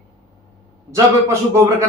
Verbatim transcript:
जब पशु गोबर का